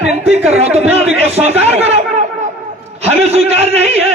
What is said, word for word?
विनती कर रहा हूं तो विनती को स्वीकार करो। हमें स्वीकार नहीं है।